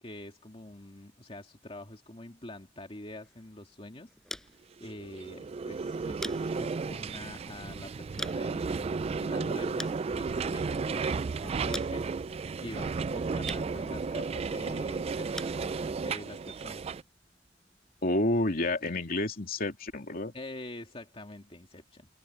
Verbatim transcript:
que es como un, o sea, su trabajo es como implantar ideas en los sueños, eh, pues, a, a la persona y va un poco a de las personas. Oh, ya, en inglés Inception, ¿verdad? Eh, exactamente, Inception.